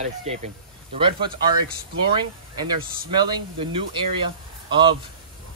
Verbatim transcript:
escaping. The Redfoots are exploring and they're smelling the new area of